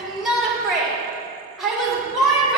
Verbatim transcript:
(no speech)